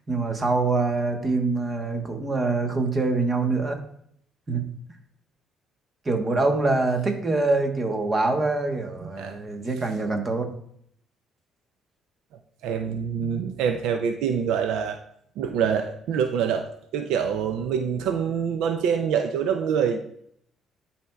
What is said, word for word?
Nhưng mà sau ờ, team ờ, cũng ờ, không chơi với nhau nữa. Kiểu một ông là thích ờ, kiểu hổ báo cơ, kiểu ờ, giết càng nhiều càng tốt. Em em theo cái team gọi là đụng là đụng là đập, cái kiểu mình không bon chen nhảy chỗ đông người.